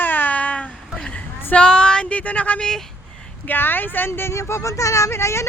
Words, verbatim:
So, andito na kami, guys. And then, yung pupunta namin, ayan